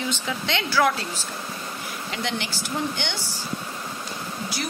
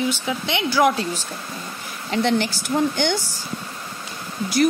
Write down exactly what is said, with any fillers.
Use करते हैं, drought use करते हैं. And the next one is due